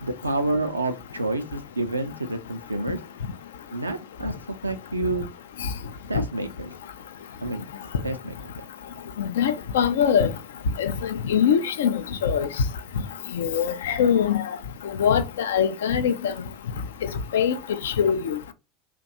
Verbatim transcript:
The power of choice is given to the consumers, not as a few test makers. I mean, test makers. That power is an illusion of choice. You are shown what the algorithm is paid to show you.